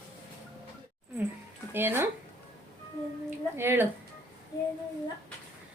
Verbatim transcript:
ಏನು ಹೇಳು.